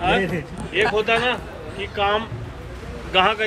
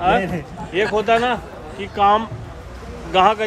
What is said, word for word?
एक होता ना कि काम गाहक